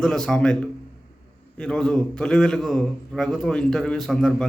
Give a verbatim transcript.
అందుల సామెలు ఈరోజు తొలి వెలుగు రఘుతో ఇంటర్వ్యూ సందర్భంగా